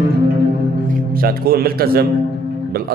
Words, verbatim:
مشان تكون ملتزم